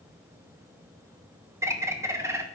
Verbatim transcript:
(no speech)